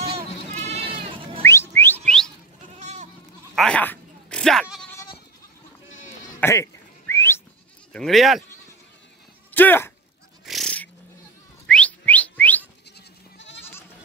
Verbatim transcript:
Ayah, jalan. Eh, dengerin. Cih.